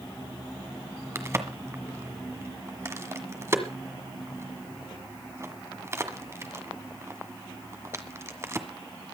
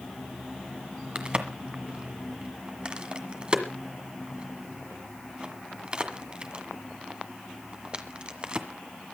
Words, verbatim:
(no speech)